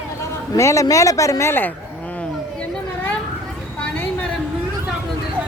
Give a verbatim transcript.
மேலே மேலே பாரு மேலே. என்ன மரம்? பனை மரம். முள்ளு சாப்பிடும்.